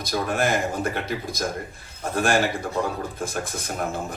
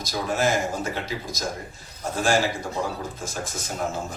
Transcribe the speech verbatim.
உடனே வந்து கட்டி பிடிச்சாரு. அதுதான் எனக்கு இந்த படம் கொடுத்த சக்ஸஸ் நான் நம்புறேன்.